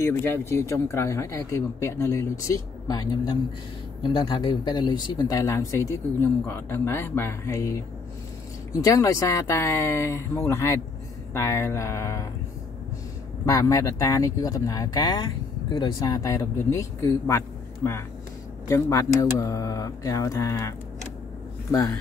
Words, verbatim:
bây giờ chỉ trong cày hỏi đây kia bằng pẹt nó lên lối xí bà nhầm đang nhầm đang thả kia bằng pẹt nó lối xí bên tay làm xí tí cứ nhầm gọt đang đá bà hay nhưng chắc nói xa tay mua là hai tay là bà mẹ đặt ta đi cứ tầm nào cá cứ đời xa tay độc dần ní cứ bạch mà chân bạch nâu cao thà bà